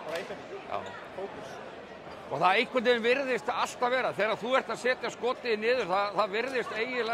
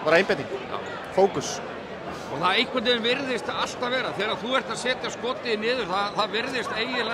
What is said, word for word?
Bara einbeiting, fókus. Og það einhvern veginn virðist alltaf vera, þegar þú ert að setja skotið niður, það, það virðist eiginlega